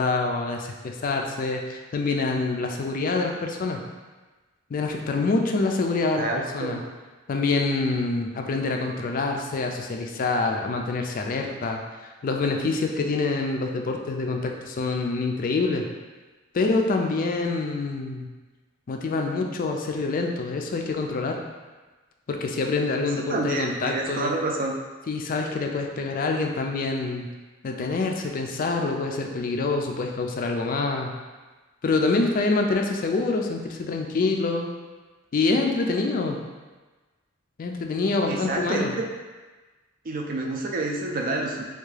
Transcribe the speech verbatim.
a desestresarse, también en la seguridad de las personas. Deben afectar mucho en la seguridad de las personas. Exacto. También aprender a controlarse, a socializar, a mantenerse alerta. Los beneficios que tienen los deportes de contacto son increíbles, pero también motivan mucho a ser violento. Eso hay que controlar. Porque si aprendes algún Eso deporte de también, tienes toda la contacto, razón. si sabes que le puedes pegar a alguien, también detenerse, pensarlo, puede ser peligroso, puedes causar algo más. Pero también está bien mantenerse seguro, sentirse tranquilo. Y es entretenido. Es entretenido, bastante malo. Exactamente. Y lo que me gusta que dices, ¿verdad? Los